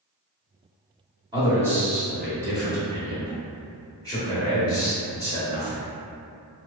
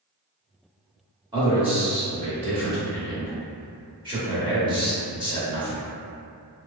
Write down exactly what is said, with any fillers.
Others, a bit different opinion, shook their heads and said nothing.